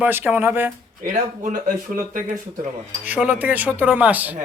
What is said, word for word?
বয়স কেমন হবে? এটা ষোলো থেকে সতেরো মাস। ষোলো থেকে সতেরো মাস।